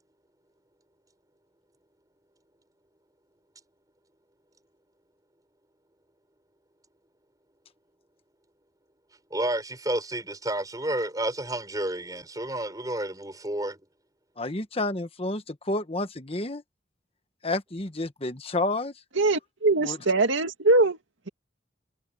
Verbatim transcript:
Well, all right, she fell asleep this time, so we're uh, it's a hung jury again. So we're going we're going to move forward. Are you trying to influence the court once again after you just been charged? Again, yes, with... that is true.